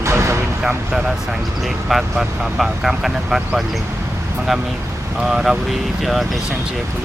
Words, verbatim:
बळजबरीने काम करा सांगितले, भाग भाग काम करण्यास भाग पाडले. मग आम्ही राहुरी स्टेशनचे